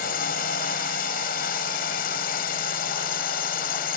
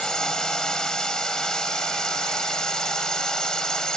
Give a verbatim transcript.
(no speech)